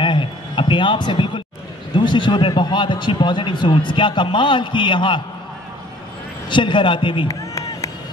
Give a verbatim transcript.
है अपने आप से बिल्कुल। दूसरी छोर पर बहुत अच्छी पॉजिटिव सोच, क्या कमाल की यहाँ चलकर आते हुए